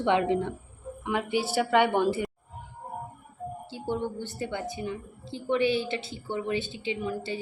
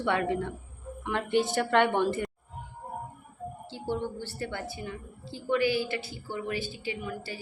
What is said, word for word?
পারবে না। আমার পেজটা প্রায় বন্ধের, কি করব বুঝতে পারছি না, কি করে এটা ঠিক করব রেস্ট্রিক্টেড মনিটাইজেশন।